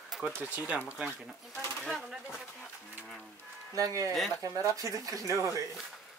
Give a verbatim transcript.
Kod cuci dah makan yang kena. Nang eh, nak kamera pidin kena.